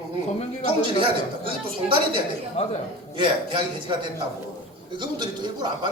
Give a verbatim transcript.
음, 통지를 해야 됩니다. 그게 또 송달이 돼야 돼요. 맞아요. 예, 계약이 해지가 됐다고. 그분들이 또 일부러 안 받는